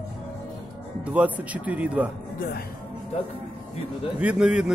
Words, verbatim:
двадцать четыре и два. Да. Так? Видно, да? Видно, видно.